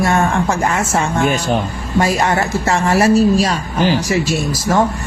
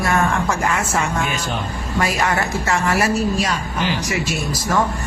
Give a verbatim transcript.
nga ang pag-asa nga yes, oh. may ara kita nga La Nina, uh, mm. Sir James, no?